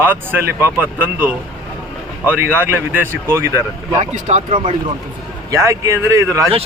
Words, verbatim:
ಬಾಕ್ಸಲ್ಲಿ ಪಾಪ ತಂದು ಅವ್ರು ಈಗಾಗಲೇ ವಿದೇಶಕ್ಕೆ ಹೋಗಿದ್ದಾರೆ. ಯಾಕೆ ಇಷ್ಟು ಆತರ ಮಾಡಿದ್ರು ಅಂತ? ಯಾಕೆ ಅಂದ್ರೆ ಇದು ರಾಜ